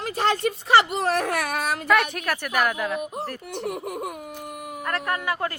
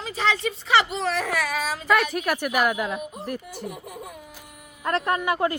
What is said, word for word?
আমি ঝাল চিপস খাবো। হ্যাঁ আমি ঠিক আছে, দাঁড়া দাঁড়া দিচ্ছি। আরে কান্না করিস